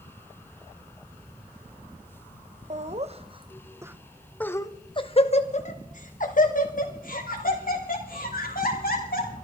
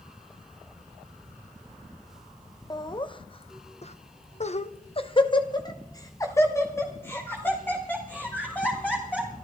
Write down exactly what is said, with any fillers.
Oh.